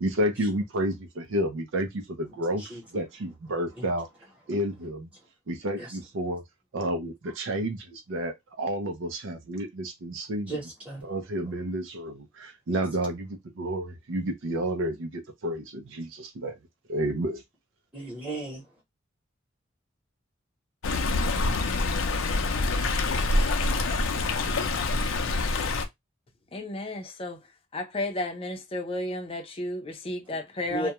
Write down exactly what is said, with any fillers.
We thank you. We praise you for him. We thank you for the growth that you've birthed out in him. We thank yes. you for uh, the changes that all of us have witnessed and seen yes, of him in this room. Now, God, you get the glory, you get the honor, and you get the praise in Jesus' name. Amen. Amen. Amen. So I pray that Minister William, that you received that prayer. Yeah.